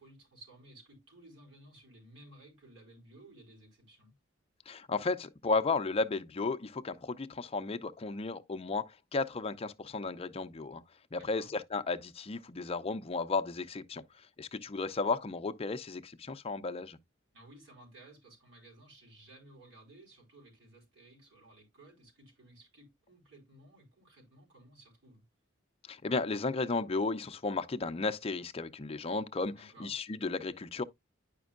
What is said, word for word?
produits transformés, est-ce que tous les ingrédients suivent les mêmes règles que le label bio ou il y a des exceptions? En fait, pour avoir le label bio, il faut qu'un produit transformé doit contenir au moins quatre-vingt-quinze pour cent d'ingrédients bio, hein. Mais après, D'accord. certains additifs ou des arômes vont avoir des exceptions. Est-ce que tu voudrais savoir comment repérer ces exceptions sur l'emballage? Ah oui, ça m'intéresse parce qu'en magasin, je sais jamais où regarder, surtout avec les astérix ou alors les codes. Est-ce que tu peux m'expliquer complètement et concrètement comment on s'y retrouve? Eh bien, les ingrédients bio, ils sont souvent marqués d'un astérisque avec une légende comme D'accord. issu de l'agriculture